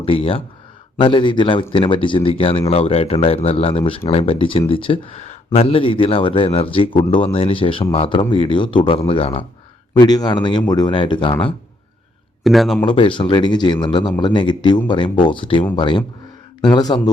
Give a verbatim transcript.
ചെയ്യുക. നല്ല രീതിയിൽ ആ വ്യക്തിനെ പറ്റി ചിന്തിക്കുക. നിങ്ങൾ അവരായിട്ടുണ്ടായിരുന്ന എല്ലാ നിമിഷങ്ങളെയും പറ്റി ചിന്തിച്ച് നല്ല രീതിയിൽ അവരുടെ എനർജി കൊണ്ടുവന്നതിന് ശേഷം മാത്രം വീഡിയോ തുടർന്ന് കാണാം. വീഡിയോ കാണുന്നെങ്കിൽ മുഴുവനായിട്ട് കാണാം. പിന്നെ നമ്മൾ പേഴ്സണൽ റീഡിങ് ചെയ്യുന്നുണ്ട്. നമ്മൾ നെഗറ്റീവും പറയും, പോസിറ്റീവും പറയും. നിങ്ങളെ സന്തോഷം